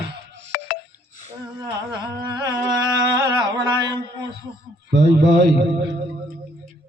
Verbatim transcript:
રાવણા એમ પૂછું ભાઈ ભાઈ